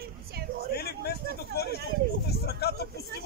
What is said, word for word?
Или вместо да ходиш с ръката по